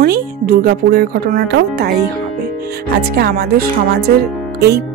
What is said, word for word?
দুর্গাপুরের ঘটনাটাও তাই হবে। আজকে আমাদের সমাজের এই